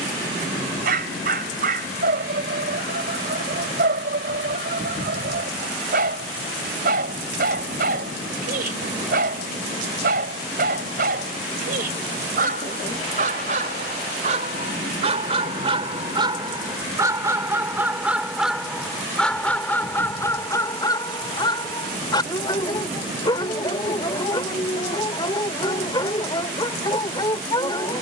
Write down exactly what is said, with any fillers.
(no speech)